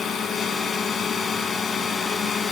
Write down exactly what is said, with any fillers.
(no speech)